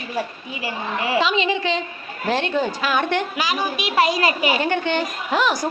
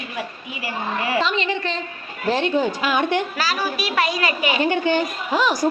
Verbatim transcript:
இருபத்தி ரெண்டு. காமி எங்க இருக்கு? Very good. ஆ அடுத்து நானூற்று பதினெட்டு எங்க இருக்கு? ஆ